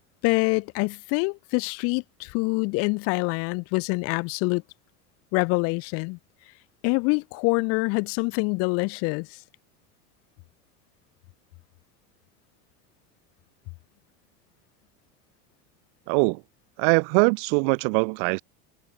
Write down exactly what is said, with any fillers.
But I think the street food in Thailand was an absolute revelation. Every corner had something delicious. Oh, I've heard so much about Thai.